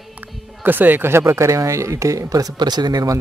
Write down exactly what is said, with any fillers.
कसं आहे, कशा प्रकारे इथे परिस्थिती निर्माण